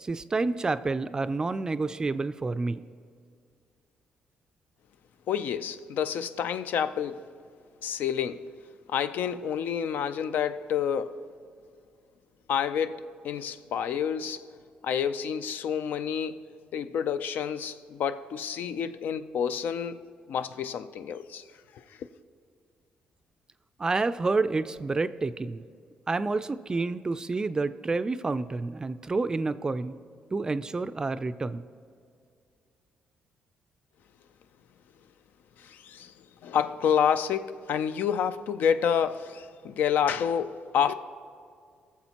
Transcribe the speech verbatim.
Sistine Chapel are non-negotiable for me. Oh, yes, the Sistine Chapel ceiling. I can only imagine that uh, Ivet inspires. I have seen so many reproductions, but to see it in person must be something else. I have heard it's breathtaking. I am also keen to see the Trevi Fountain and throw in a coin to ensure our return. A classic, and you have to get a gelato after